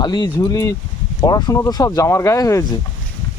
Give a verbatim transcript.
আলি ঝুলি পড়াশুনো তো সব জামার গায়ে হয়েছে।